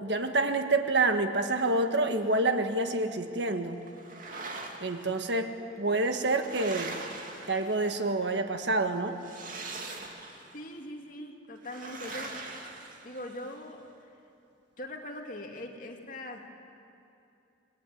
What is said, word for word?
ya no estás en este plano y pasas a otro, igual la energía sigue existiendo. Entonces puede ser que, que algo de eso haya pasado, ¿no? Sí, sí, sí, totalmente. Yo, digo, yo, yo recuerdo que esta